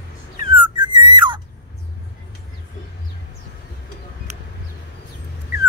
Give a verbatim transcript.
(no speech)